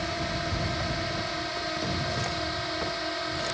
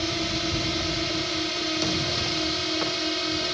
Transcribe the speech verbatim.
(no speech)